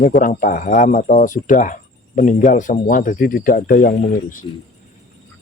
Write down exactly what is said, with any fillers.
ini kurang paham atau sudah meninggal semua, jadi tidak ada yang mengurusi.